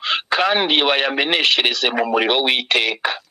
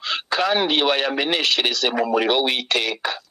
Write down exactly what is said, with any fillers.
kandi bayameneshereze mu muriro w'iteka.